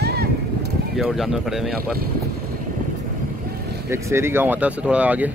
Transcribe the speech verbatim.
ये और जानवर खड़े हैं यहाँ पर। एक शेरी गांव आता है उससे थोड़ा आगे।